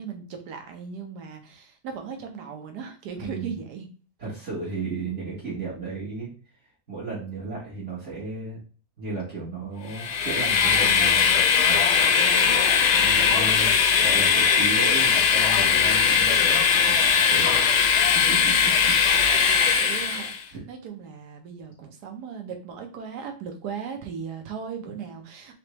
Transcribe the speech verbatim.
mình chụp lại nhưng mà nó vẫn ở trong đầu mình á, kiểu kiểu như vậy. Thật sự thì những cái kỷ niệm đấy mỗi lần nhớ lại thì nó sẽ như là kiểu nó chữa lành cái hồn mình. Mình sẽ gọi là kiểu cứu lỗi bản thân mình đang bị bệnh á. Kiểu Kiểu, nói chung là bây giờ cuộc sống, ơ, mệt mỏi quá, áp lực quá thì, ờ, thôi bữa nào